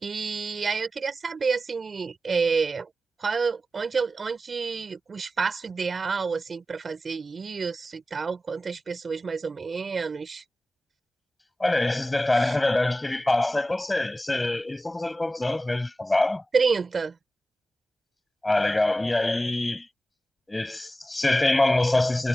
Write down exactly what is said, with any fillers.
E aí eu queria saber, assim, é, qual, é- onde, eu- onde o espaço ideal, assim, para fazer isso e tal, quantas pessoas mais ou menos. Olha, esses detalhes, na verdade, que ele passa é você. Você eles estão fazendo quantos anos mesmo de casado? Trinta. Ah, legal. E aí, esse- você tem uma noção assim, se